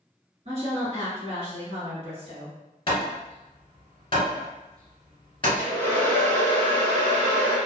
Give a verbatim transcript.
I shall not act rashly, Comrade Bristow.